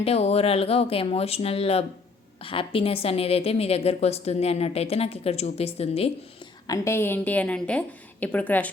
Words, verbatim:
అంటే ఓవరాల్గా ఒక ఎమోషనల్ హ్యాపీనెస్ అనేది అయితే మీ దగ్గరకు వస్తుంది అన్నట్టయితే నాకు ఇక్కడ చూపిస్తుంది. అంటే ఏంటి అని అంటే ఇప్పుడు క్రష్